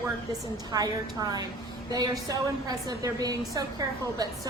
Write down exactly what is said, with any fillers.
work this entire time. They are so impressive. They're being so careful but so